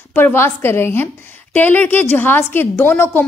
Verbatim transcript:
प्रवास कर रहे हैं। टेलर के जहाज के दोनों